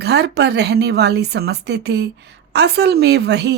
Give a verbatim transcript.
घर पर रहने वाले समझते थे, असल में वही